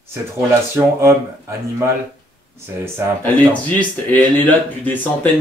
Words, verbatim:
cette relation homme-animal, c'est important. Elle existe et elle est là depuis des centaines